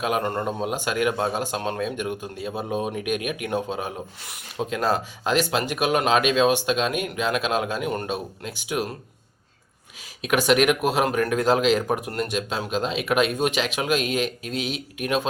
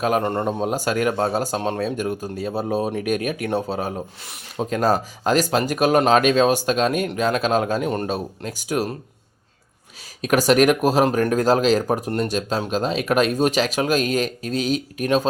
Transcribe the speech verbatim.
కళను ఉండడం వల్ల శరీర భాగాల సమన్వయం జరుగుతుంది. ఎవరిలో? నిడేరియా టినోఫోరాలో. ఓకేనా. అదే స్పంజికల్లో నాడీ వ్యవస్థ కానీ జ్ఞాన కణాలు కానీ ఉండవు. నెక్స్ట్ ఇక్కడ శరీర కుహరం రెండు విధాలుగా ఏర్పడుతుందని చెప్పాము కదా. ఇక్కడ ఇవి వచ్చి యాక్చువల్గా ఈ ఇవి టినోఫోరా